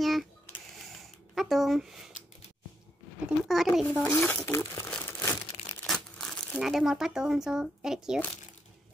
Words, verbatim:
nya patung. Kita tengok, oh ada lagi di bawahnya. Kita tengok. Dan ada more patung, so very cute.